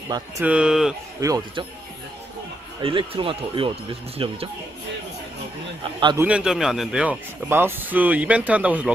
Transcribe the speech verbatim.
마트 여기가 어디죠? 아, 일렉트로마트 이거 어디 무슨 점이죠? 아, 아 노년점이 왔는데요. 마우스 이벤트 한다고 해서